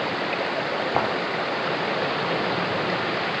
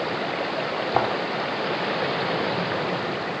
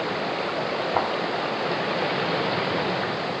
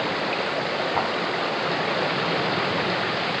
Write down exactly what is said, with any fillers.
(no speech)